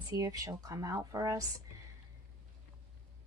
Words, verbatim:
See if she'll come out for us.